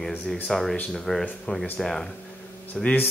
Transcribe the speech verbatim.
is the acceleration of Earth pulling us down. So these